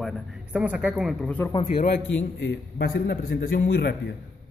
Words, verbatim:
Estamos acá con el profesor Juan Figueroa, quien eh, va a hacer una presentación muy rápida.